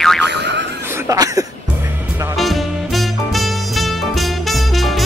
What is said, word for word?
Not